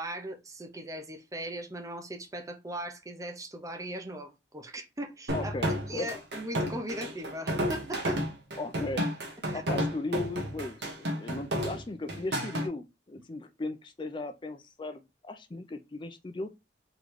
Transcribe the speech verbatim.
se quiseres ir de férias, mas não é um sítio espetacular se quiseres estudar e és novo, porque okay. a pandemia é muito convidativa. Ok. Epá, a teoria depois. Eu não, acho que nunca fui a Estoril, assim de repente que esteja a pensar, acho que nunca estive em Estoril